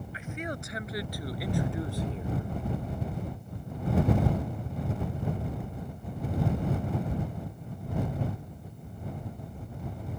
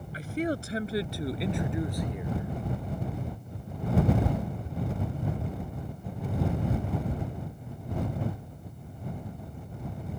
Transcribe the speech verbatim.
I feel tempted to introduce here